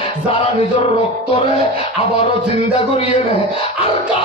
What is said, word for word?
যারা নিজের রক্তরে আবারও চিন্তা করিয়ে নেয় আর